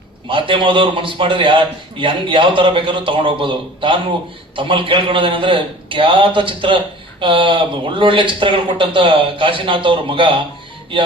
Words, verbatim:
ಮಾಧ್ಯಮದವ್ರು ಮನಸ್ಸು ಮಾಡಿದ್ರೆ ಯಾ ಹೆಂಗ್ ಯಾವ ತರ ಬೇಕಾದ್ರೂ ತಗೊಂಡು ಹೋಗ್ಬೋದು. ನಾನು ತಮ್ಮಲ್ಲಿ ಕೇಳ್ಕೊಳೋದೇನಂದ್ರೆ, ಖ್ಯಾತ ಚಿತ್ರ ಒಳ್ಳೊಳ್ಳೆ ಚಿತ್ರಗಳು ಕೊಟ್ಟಂತ ಕಾಶಿನಾಥ್ ಅವ್ರ ಮಗ